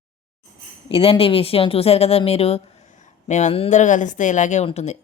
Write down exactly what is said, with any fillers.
ఇదండి విషయం. చూశారు కదా మీరు. మేమందరూ కలిస్తే ఇలాగే ఉంటుంది.